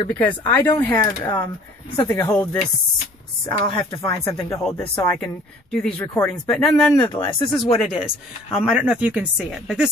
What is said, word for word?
because I don't have um, something to hold this. I'll have to find something to hold this so I can do these recordings. But nonetheless, this is what it is. Um, I don't know if you can see it, but this